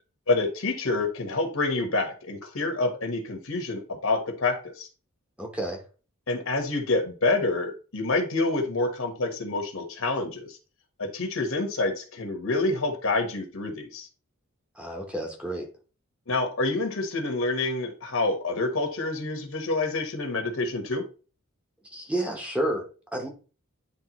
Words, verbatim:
But a teacher can help bring you back and clear up any confusion about the practice. Okay. And as you get better, you might deal with more complex emotional challenges. A teacher's insights can really help guide you through these. Uh, okay, that's great. Now, are you interested in learning how other cultures use visualization and meditation too? Yeah, sure. I